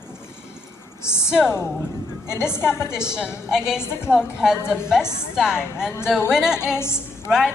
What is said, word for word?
So, in this competition, Against the Clock had the best time, and the winner is right